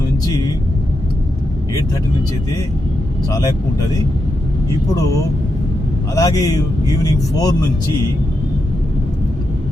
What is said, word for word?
నుంచి eight thirty నుంచి అయితే చాలా ఎక్కువ ఉంటుంది. ఇప్పుడు అలాగే ఈవినింగ్ ఫోర్ నుంచి